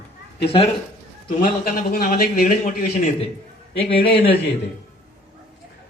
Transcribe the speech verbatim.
की सर तुम्हाला लोकांना बघून आम्हाला एक वेगळंच मोटिवेशन येते, एक वेगळी एनर्जी येते.